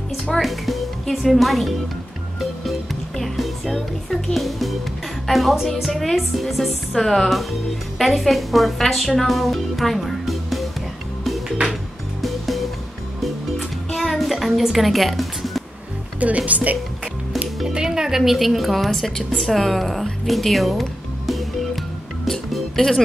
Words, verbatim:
It's work. Gives me money. Yeah, so it's okay. I'm also using this. This is the Benefit Professional Primer. Yeah. And I'm just gonna get the lipstick. Ito yung gagamitin ko sa, sa video. This is